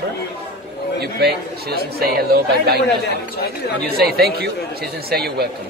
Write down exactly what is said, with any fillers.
You pay, she doesn't say hello, bye bye, nothing. When you say thank you, she doesn't say you're welcome.